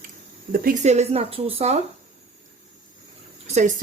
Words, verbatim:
The pigtail is not too salt, so it's